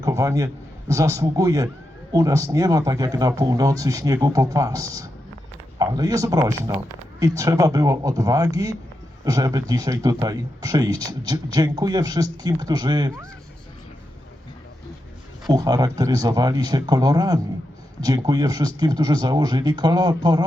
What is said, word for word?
Podziękowanie zasługuje. U nas nie ma tak jak na północy śniegu po pas, ale jest mroźno i trzeba było odwagi, żeby dzisiaj tutaj przyjść. Dzie- dziękuję wszystkim, którzy ucharakteryzowali się kolorami. Dziękuję wszystkim, którzy założyli kolor.